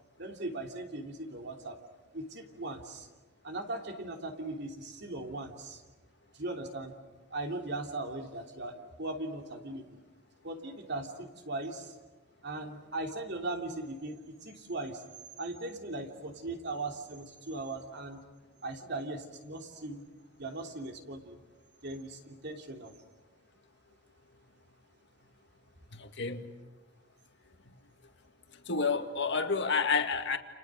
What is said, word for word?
Let me say if I send you a message on WhatsApp, it tips once, and after checking after three days, it's still on once. Do you understand? I know the answer already that you are probably not available. But if it has tipped twice, and I send another message again, it tips twice, and it takes me like forty-eight hours, seventy-two hours, and I see that yes, it's not still, you are not still responding, then it's intentional. Okay. So well, although I I I.